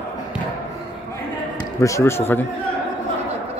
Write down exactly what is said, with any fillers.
Выше, выше уходи.